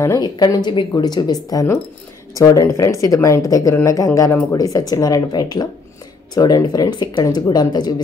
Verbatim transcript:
ఇక్కడ నుంచి మీకు గుడి చూపిస్తాను చూడండి ఫ్రెండ్స్. ఇది మా ఇంటి దగ్గర ఉన్న గంగానమ్మ గుడి సత్యనారాయణపేటలో. చూడండి ఫ్రెండ్స్, ఇక్కడ నుంచి గుడి అంతా చూపిస్తాను.